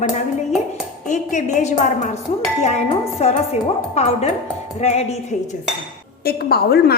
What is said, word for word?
બનાવી લઈએ. એક કે બે જ વાર મારશું ત્યાં એનો સરસ એવો પાવડર રેડી થઈ જશે. એક બાઉલમાં